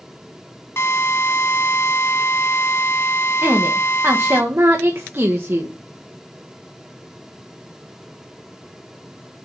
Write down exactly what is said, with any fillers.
Annie, I shall not excuse you.